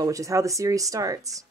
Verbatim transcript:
which is how the series starts.